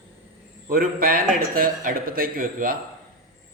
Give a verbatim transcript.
ഒരു പാൻ എടുത്ത് അടുപ്പത്തേക്ക് വെക്കുക.